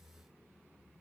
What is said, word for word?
(no speech)